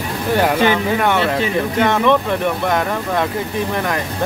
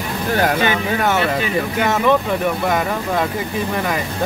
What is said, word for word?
Thế để làm thế nào để kiểm tra nốt rồi đường về đó và cái kim bên này.